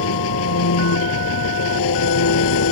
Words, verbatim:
(no speech)